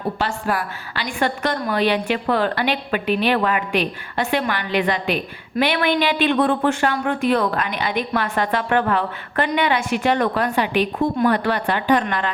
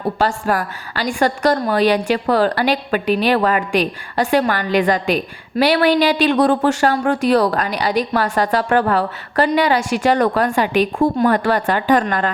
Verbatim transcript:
उपासना आणि सत्कर्म यांचे फळ अनेक पटीने वाढते असे मानले जाते. मे महिन्यातील गुरुपुष्यामृत योग आणि अधिक मासाचा प्रभाव कन्या राशीच्या लोकांसाठी खूप महत्त्वाचा ठरणार आहे.